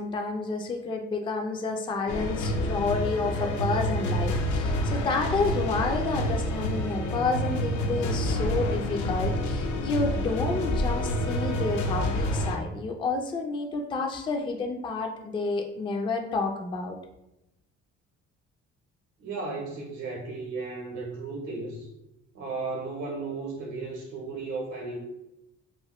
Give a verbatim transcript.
Sometimes the secret becomes a silent story of a person life. So that is why the understanding a person deeply is so difficult. You don't just see their public side, you also need to touch the hidden part they never talk about. Yeah, it's exactly. And the truth is, uh, no one knows the real story of anyone.